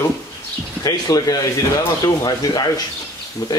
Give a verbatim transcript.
Geestelijke is hij er wel naartoe, maar hij is nu uit.